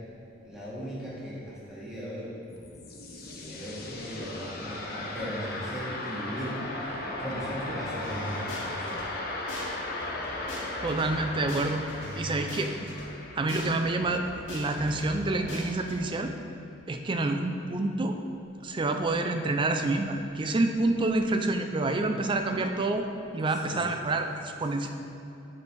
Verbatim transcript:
la única que hasta el día de hoy le doy a permanecer y vivir con nosotros la seguridad. Totalmente de acuerdo. Y sabéis que a mí lo que más me llama la atención de la inteligencia artificial es que en algún punto se va a poder entrenar a sí misma, que es el punto de inflexión. Yo creo ahí va a empezar a cambiar todo y va a empezar a mejorar exponencialmente.